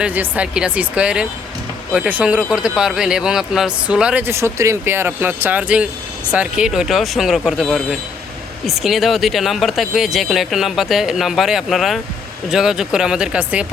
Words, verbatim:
যে সার্কিট আছে স্কোয়ারের ওইটা সংগ্রহ করতে পারবেন এবং আপনার সোলারে যে সত্তর এম্পিয়ার আপনার চার্জিং সার্কিট ওইটাও সংগ্রহ করতে পারবেন। স্ক্রিনে দেওয়া দুইটা নাম্বার থাকবে, যে কোনো একটা নাম্বারে নাম্বারে আপনারা যোগাযোগ করে আমাদের কাছ থেকে